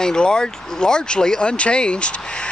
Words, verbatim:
Large, largely unchanged.